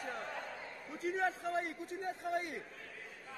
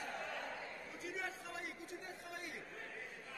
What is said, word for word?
Continuez à travailler, continuez à travailler.